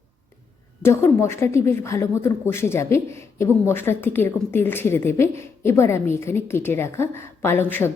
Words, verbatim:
যখন মশলাটি বেশ ভালো মতন কষে যাবে এবং মশলার থেকে এরকম তেল ছেড়ে দেবে, এবার আমি এখানে কেটে রাখা পালং শাক